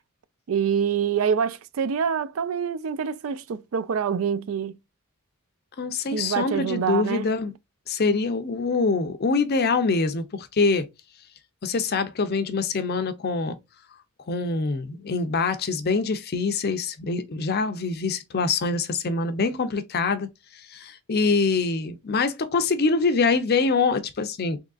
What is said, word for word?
E aí eu acho que seria talvez interessante tu procurar alguém que, Ah, sem que vai te sombra de ajudar, né? dúvida, seria o, o ideal mesmo, porque você sabe que eu venho de uma semana com, com embates bem difíceis, bem- já vivi situações essa semana bem complicadas, e mas estou conseguindo viver. Aí vem, on- tipo assim.